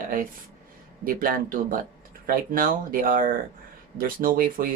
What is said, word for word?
if they plan to, but right now they are there's no way for you